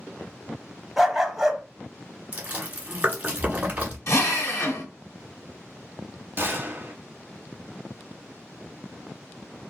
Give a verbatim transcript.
(no speech)